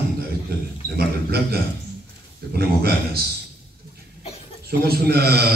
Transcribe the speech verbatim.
banda, ¿viste? De Mar del Plata, le ponemos ganas. Somos una